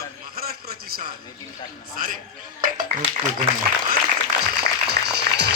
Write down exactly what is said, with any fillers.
महाराष्ट्राची शान सारे